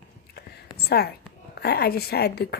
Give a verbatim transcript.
Sorry, I, I just had to